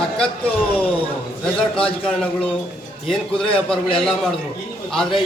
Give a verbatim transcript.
ಸಖತ್ತು ರೆಸಾರ್ಟ್ ರಾಜಕಾರಣಗಳು ಏನು ಕುದುರೆ ವ್ಯಾಪಾರಗಳು ಎಲ್ಲ ಮಾಡಿದ್ರು. ಆದರೆ